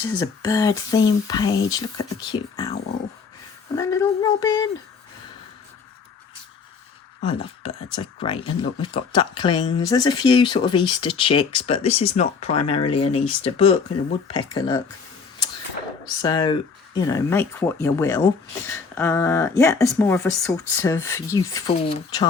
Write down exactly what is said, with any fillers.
There's a bird theme page. Look at the cute owl and a little robin. I love birds, they're great. And look, we've got ducklings. There's a few sort of Easter chicks, but this is not primarily an Easter book. And a woodpecker, look. So, you know, make what you will. Uh, yeah, there's more of a sort of youthful child.